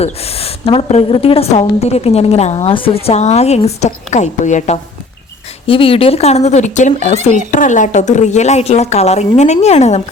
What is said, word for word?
നമ്മൾ പ്രകൃതിയുടെ സൗന്ദര്യമൊക്കെ ഞാനിങ്ങനെ ആസ്വദിച്ച് ആകെ അങ്ങ് സ്റ്റക്കായിപ്പോയി കേട്ടോ. ഈ വീഡിയോയിൽ കാണുന്നത് ഒരിക്കലും ഫിൽറ്റർ അല്ല കേട്ടോ, ഇത് റിയൽ ആയിട്ടുള്ള കളർ. ഇങ്ങനെ തന്നെയാണ് നമുക്ക്